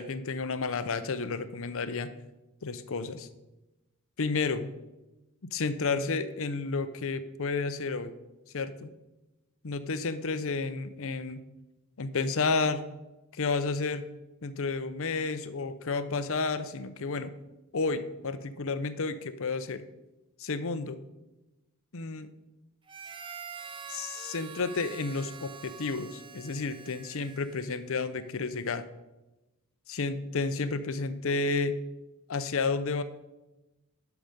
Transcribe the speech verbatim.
alguien tenga una mala racha, yo le recomendaría tres cosas. Primero, centrarse en lo que puede hacer hoy, ¿cierto? No te centres en, en, en pensar qué vas a hacer dentro de un mes o qué va a pasar, sino que, bueno, hoy, particularmente hoy, ¿qué puedo hacer? Segundo, mmm, céntrate en los objetivos, es decir, ten siempre presente a dónde quieres llegar. Ten siempre presente hacia dónde va